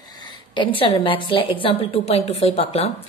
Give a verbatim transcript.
tenth standard mathsல example two point two five பார்க்கலாம்.